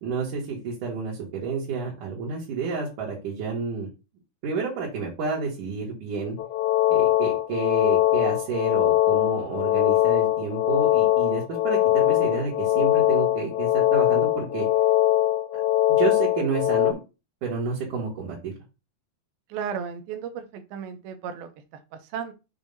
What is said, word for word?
No sé si existe alguna sugerencia, algunas ideas para que ya, n primero para que me pueda decidir bien, eh, qué qué qué hacer o cómo organizar el tiempo, y y después para quitarme esa idea de que siempre tengo que que estar trabajando, porque yo sé que no es sano, pero no sé cómo combatirlo. Claro, entiendo perfectamente por lo que estás pasando.